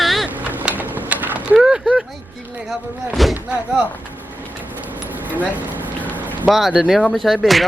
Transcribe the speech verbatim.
ไม่กินเลยครับเพื่อนๆเบรกหน้าก็เห็นไหมบ้าเดี๋ยวนี้เขาไม่ใช้เบรกแล้ว